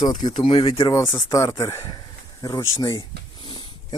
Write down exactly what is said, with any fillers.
відсотків, тому і відірвався стартер ручний.